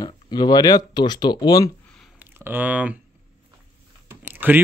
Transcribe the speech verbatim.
говорят то, что он э,